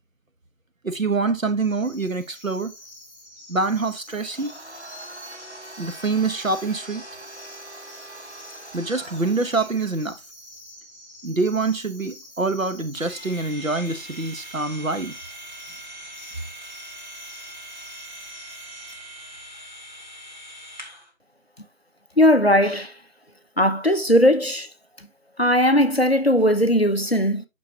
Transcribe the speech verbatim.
If you want something more, you can explore Bahnhofstrasse, the famous shopping street, but just window shopping is enough. Day one should be all about adjusting and enjoying the city's calm vibe. You're right. After Zurich, I am excited to visit Lucerne.